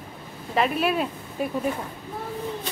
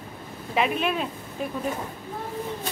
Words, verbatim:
Daddy ले रहे, देखो देखो।